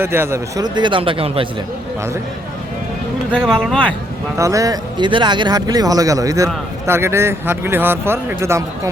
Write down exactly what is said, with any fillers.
দেওয়া যাবে। শুরুর দিকে দামটা কেমন পাইছিলেন? ভালো থেকে ভালো নয়, তাহলে ঈদের আগের হাটগুলি ভালো গেল, ঈদের টার্গেটে হাটগুলি হওয়ার পর একটু দাম কম